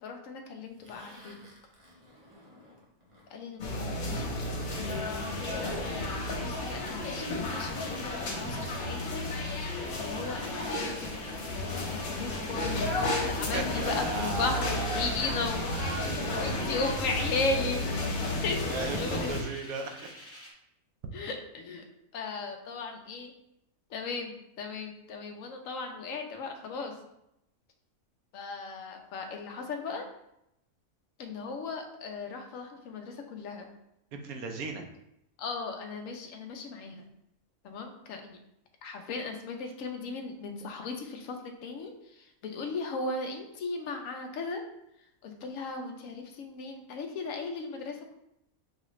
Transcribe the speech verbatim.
فرحت انا كلمته بقى على الفيسبوك، قال لي انا عملتي بقى في البحر ايدينا وانتي ام عيالي. فطبعا ايه تمام تمام تمام، وانا طبعا وقعت بقى خلاص. ف... فاللي حصل بقى ان هو آه، راح فضحني في المدرسه كلها. ابن اللذينه. اه انا ماشي انا ماشي معاها تمام. ك... حرفيا انا سمعت الكلمه دي من من صاحبتي في الفصل التاني، بتقول لي هو انتي مع كذا؟ قلت لها وانتي عرفتي منين؟ قالت لي ده قايل المدرسه.